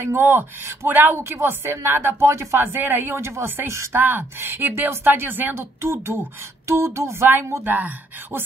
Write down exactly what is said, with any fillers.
Senhor, por algo que você nada pode fazer aí onde você está. E Deus está dizendo tudo, tudo vai mudar. O